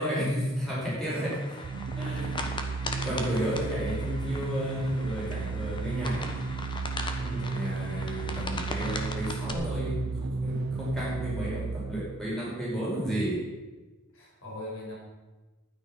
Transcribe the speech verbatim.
Làm cách tiếp đấy. Còn chủ yếu là cái view vừa chạy vừa nghe nhạc. Tầm cái cái sáu thôi, không không căng như mấy tập luyện với năm cái bốn làm gì.